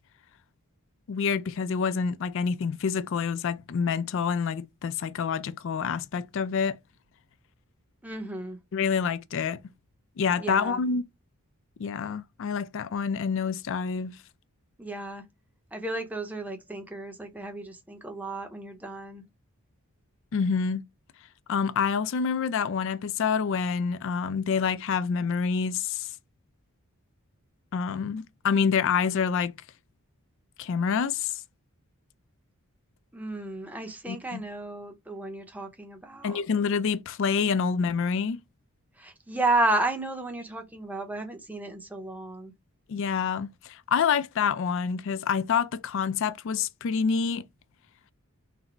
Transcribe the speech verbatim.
weird because it wasn't like anything physical. It was like mental and like the psychological aspect of it. Mm-hmm. Really liked it. Yeah, that Yeah. one. Yeah, I like that one and Nosedive. Yeah. I feel like those are like thinkers. Like they have you just think a lot when you're done. Mm-hmm. Um, I also remember that one episode when um they like have memories. Um, I mean their eyes are like cameras Mm, I think I know the one you're talking and you about. can literally play an old memory. Yeah, I know the one you're talking about, but I haven't seen it in so long. Yeah, I liked that one because I thought the concept was pretty neat.